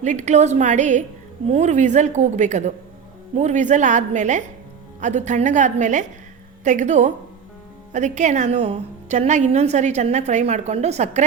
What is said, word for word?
Lid close ಮಾಡಿ ಮೂರು whistle ಕೂಗಬೇಕದು. ಮೂರು ವಿಸಲ್ ಆದಮೇಲೆ ಅದು ತಣ್ಣಗಾದಮೇಲೆ ತೆಗೆದು ಅದಕ್ಕೆ ನಾನು ಚೆನ್ನಾಗಿ ಇನ್ನೊಂದು ಸಾರಿ ಚೆನ್ನಾಗಿ ಫ್ರೈ ಮಾಡಿಕೊಂಡು ಸಕ್ಕರೆ